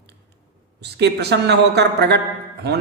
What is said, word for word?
उसकी प्रसन्न होकर प्रकट होने